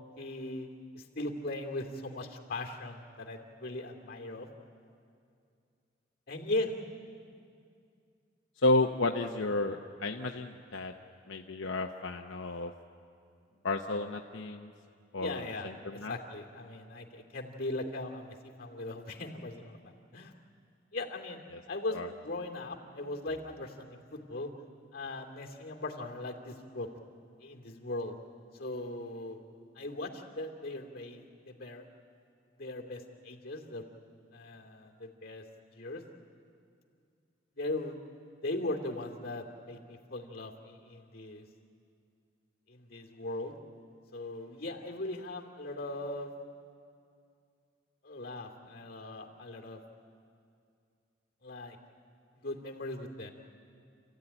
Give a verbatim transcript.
he is still playing with so much passion that I really admire of. And yeah, So, what is your? I imagine that maybe you are a fan of Barcelona teams yeah, or yeah, Saint Germain. exactly. I mean, I, I can't be like a, a Messi fan without being a Barcelona fan. Yeah, I mean, Yes, I of was course. growing up, I was like understanding football, and Messi and Barcelona are like this rock in this world. So I watched the, their ba- the bear, their best ages, the uh, the best years. They w- they were the ones that made me fall in love in, in this in this world. So yeah, I really have a lot of love and a lot, a lot of like good memories with them.